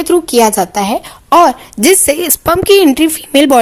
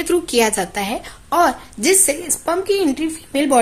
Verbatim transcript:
through किया जाता है और जिससे स्पर्म की एंट्री फीमेल बॉडी